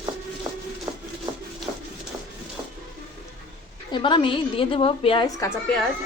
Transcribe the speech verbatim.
এবার আমি দিয়ে দেবো পেঁয়াজ, কাঁচা পেঁয়াজ